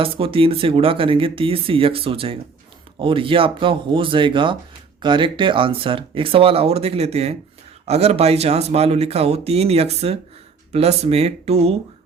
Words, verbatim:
दस को तीन से गुणा करेंगे तीस यक्स हो जाएगा और ये आपका हो जाएगा करेक्ट आंसर। एक सवाल और देख लेते हैं। अगर बाई चांस मान लो लिखा हो तीन यक्स प्लस में टू